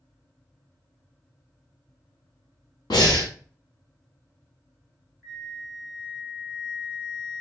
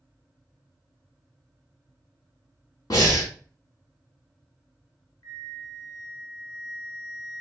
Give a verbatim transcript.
(no speech)